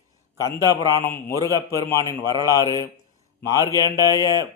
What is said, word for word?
கந்த புராணம், முருகப்பெருமானின் வரலாறு, மார்க்கண்டேய